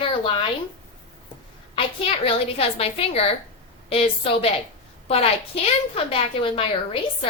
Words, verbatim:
line. I can't really because my finger is so big. But I can come back in with my eraser